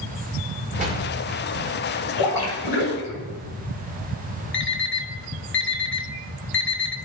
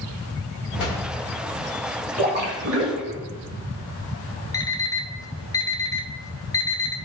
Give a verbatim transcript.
(no speech)